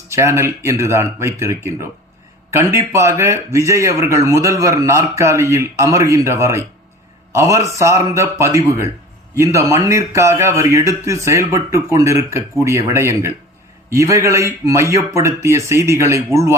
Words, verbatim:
Channel என்றுதான் வைத்திருக்கின்றோம். கண்டிப்பாக விஜய் அவர்கள் முதல்வர் நாற்காலியில் அமர்கின்ற வரை அவர் சார்ந்த பதிவுகள், இந்த மண்ணிற்காக அவர் எடுத்து செயல்பட்டு கொண்டிருக்கக்கூடிய விடயங்கள், இவைகளை மையப்படுத்திய செய்திகளை உள்வா